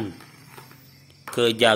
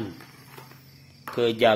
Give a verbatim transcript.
คือgiờ